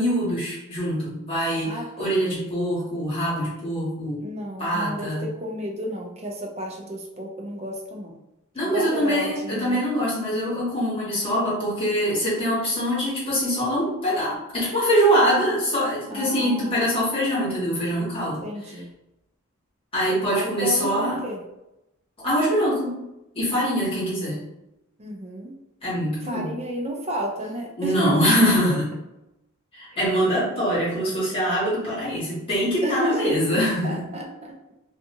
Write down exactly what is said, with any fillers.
miúdos junto? Vai Ah, tá. orelha de porco, rabo de porco, Não, não devo ter pata. comido não, que essa parte dos porco eu não gosto não. Não, mas eu também, eu Bacalhauzinho. também não gosto, mas eu, eu como maniçoba porque você tem a opção de, tipo assim, só não pegar. É tipo uma feijoada, só que assim, tu Ah, pega só o feijão, entendeu? O feijão no caldo. entendi. Aí pode Aí comer pode comer o só quê? arroz branco e farinha, quem quiser. Uhum. É muito bom. Farinha aí não falta, né? Não, é mandatório, é como se fosse a água do paraíso. Tem que estar na mesa.